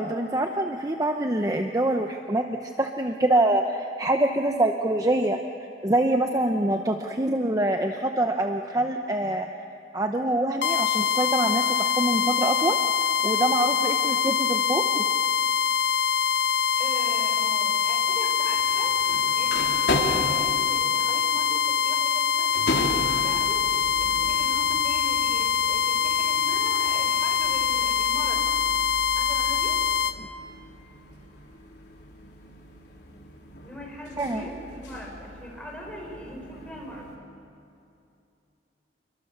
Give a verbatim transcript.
طب أنتِ عارفة إن في بعض ال الدول والحكومات بتستخدم كده حاجة كده سيكولوجية، زي مثلًا تضخيم ال الخطر أو خلق آه، عدو وهمي عشان تسيطر على الناس وتحكمهم لفترة أطول، وده معروف باسم سياسة الخوف. آآ آه، أ بُصّي أنا كنت عارفة يعني كنت قريت مرّة في تفسير بتاعه، بس ده قوي، اكتشفت إن هو كان جاي له بي كان في حاجة اسمها الحرب بال بالمرض، عارفة المعلومة دي؟ اللي هو الحرب فعلًا. بالمرض عشان يبقى عدوّة ال المنشور فيها المرض.